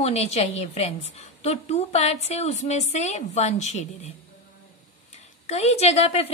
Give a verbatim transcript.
होने चाहिए फ्रेंड्स। तो टू पार्ट्स है, उसमें से वन शेडेड है। कई जगह पे